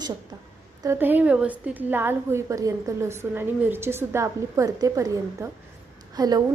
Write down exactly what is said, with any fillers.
शकता। तर आता हे व्यवस्थित लाल होईपर्यंत लसूण आणि मिरची सुद्धा आपली परतेपर्यंत हलवून